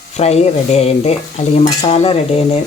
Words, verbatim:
fry ready ആയിട്ടുണ്ട്, അല്ലെങ്കിൽ masala ready ആയിട്ട്